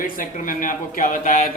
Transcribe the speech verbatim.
sector में हमने आपको क्या बताया था,